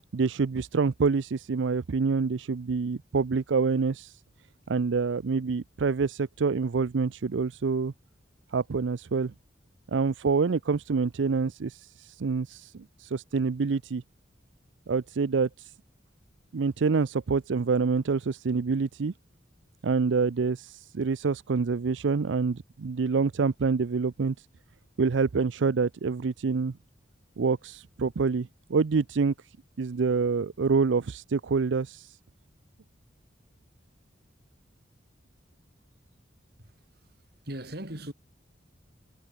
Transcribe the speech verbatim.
There should be strong policies, in my opinion. There should be public awareness, and uh, maybe private sector involvement should also happen as well. Um, for when it comes to maintenance, is is sustainability. I would say that maintenance supports environmental sustainability, and uh, there's resource conservation, and the long-term plan development will help ensure that everything works properly. What do you think is the role of stakeholders? Yeah, thank you so